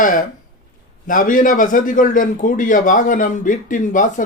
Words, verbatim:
நவீன வசதிகளுடன் கூடிய வாகனம் வீட்டின் வாசல்